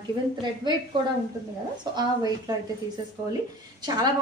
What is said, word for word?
Even thread wait కూడా ఉంటుంది కదా, సో ఆ వెయిట్లో అయితే తీసేసుకోవాలి. చాలా